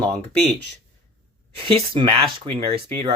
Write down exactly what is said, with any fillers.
Long Beach. He smashed Queen Mary speedrun.